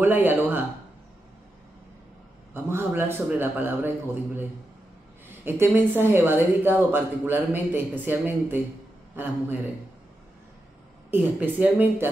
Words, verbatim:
Hola y aloha. Vamos a hablar sobre la palabra injodible. Este mensaje va dedicado particularmente, especialmente a las mujeres. Y especialmente a